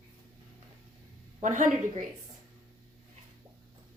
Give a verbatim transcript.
one hundred degrees.